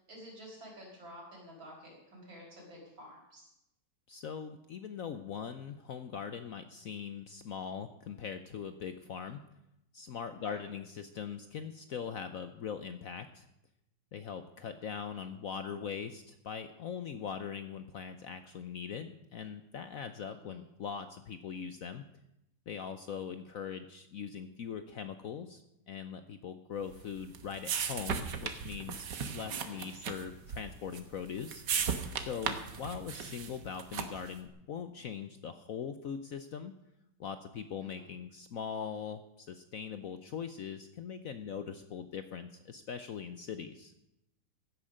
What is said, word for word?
Is it just like a drop in the bucket compared to big farms? So, even though one home garden might seem small compared to a big farm, smart gardening systems can still have a real impact. They help cut down on water waste by only watering when plants actually need it, and that adds up when lots of people use them. They also encourage using fewer chemicals and let people grow food right at home, which means less need for transporting produce. So, while a single balcony garden won't change the whole food system, lots of people making small, sustainable choices can make a noticeable difference, especially in cities.